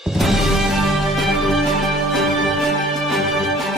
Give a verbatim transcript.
(no speech)